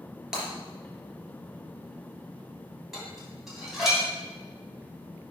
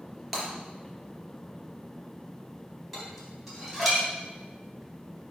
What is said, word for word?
(no speech)